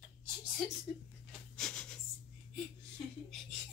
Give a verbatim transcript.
(no speech)